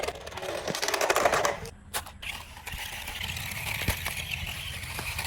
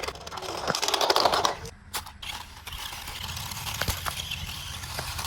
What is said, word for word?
(no speech)